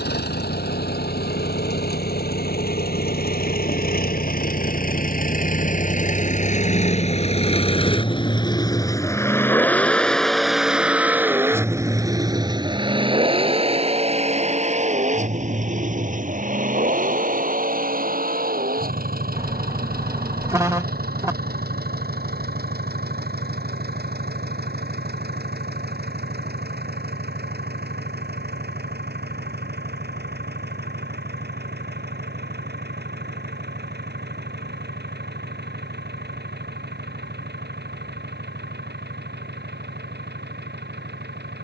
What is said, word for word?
(no speech)